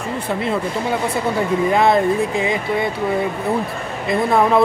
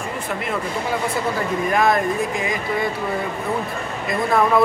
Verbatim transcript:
Sus amigos, que toma la cosa con tranquilidad, dile que esto, esto es, un, es una, una